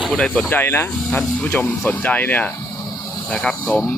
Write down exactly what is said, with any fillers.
ผู้ใดสนใจนะท่านผู้ชมสนใจเนี่ยนะครับผม